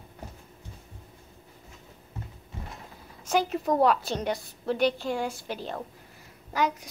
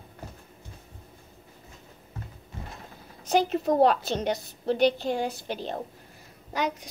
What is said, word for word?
Thank you for watching this ridiculous video. Like,